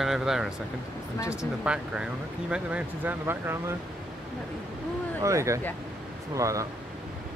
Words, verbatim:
Over there in a second, and mountain. Just in the background, can you make the mountains out in the background there? Oh, there you go. Yeah. Something like that.